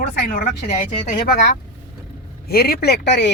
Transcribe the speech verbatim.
थोडं साईनवर लक्ष द्यायचं आहे. तर हे बघा, हे रिफ्लेक्टर आहे.